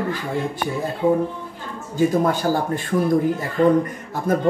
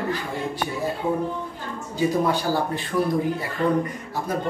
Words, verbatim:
বিষয় হচ্ছে এখন যেহেতু মাশাআল্লাহ আপনি সুন্দরী, এখন আপনার